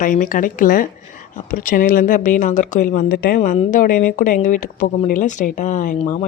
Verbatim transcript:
டைமே கிடைக்கல. அப்புறம் சென்னையிலேருந்து அப்படியே நாகர்கோவில் வந்துட்டேன். வந்த உடனே கூட எங்கள் வீட்டுக்கு போக முடியல. ஸ்ட்ரெயிட்டாக எங்கள் மாமா